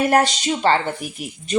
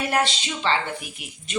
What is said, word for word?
लीला शिव पार्वती की जो